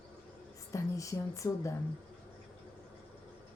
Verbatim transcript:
stanie się cudem.